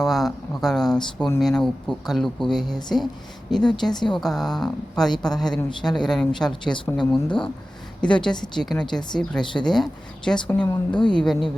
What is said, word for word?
ఒక స్పూన్ మీద ఉప్పు కల్లు ఉప్పు వేసేసి ఇది వచ్చేసి ఒక పది పదహైదు నిమిషాలు ఇరవై నిమిషాలు చేసుకునే ముందు ఇది వచ్చేసి చికెన్ వచ్చేసి ఫ్రెష్దే చేసుకునే ముందు ఇవన్నీ